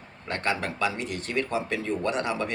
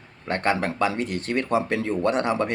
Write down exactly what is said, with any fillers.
รายการแบ่งปันวิถีชีวิตความเป็นอยู่วัฒนธรรมประเพ